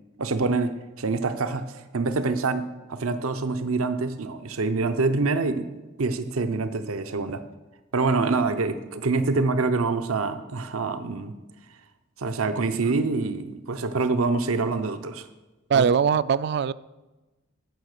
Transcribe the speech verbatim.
o se ponen en estas cajas, en vez de pensar, al final todos somos inmigrantes, no, yo soy inmigrante de primera y, y existe inmigrantes de segunda. Pero bueno, nada, que, que en este tema creo que nos vamos a, a, ¿sabes? a coincidir y pues espero que podamos seguir hablando de otros. Vale, vamos a, vamos a hablar